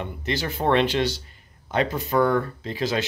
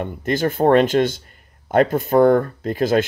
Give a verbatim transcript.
Um, these are four inches. I prefer, because I